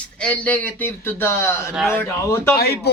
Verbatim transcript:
and negative to the north.